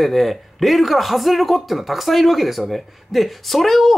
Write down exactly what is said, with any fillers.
でレールから外れる子っていうのはたくさんいるわけですよね。でそれを